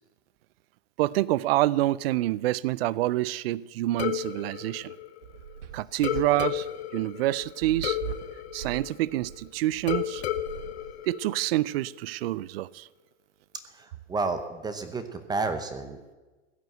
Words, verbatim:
But think of how long term investments have always shaped human civilization. Cathedrals, universities, scientific institutions, they took centuries to show results. Well, that's a good comparison.